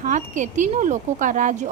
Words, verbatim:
हाथ के तीनों लोकों का राज्य